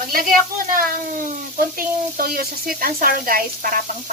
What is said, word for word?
Maglagay ako ng konting toyo sa sweet and sour guys para pang